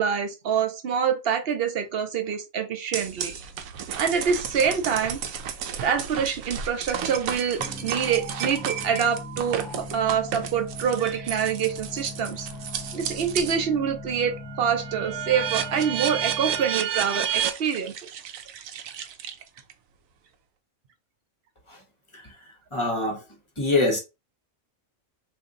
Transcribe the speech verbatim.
supplies or small packages across cities efficiently. And at the same time, transportation infrastructure will need, need to adapt to uh, support robotic navigation systems. This integration will create faster, safer, and more eco-friendly travel experiences. Uh, yes,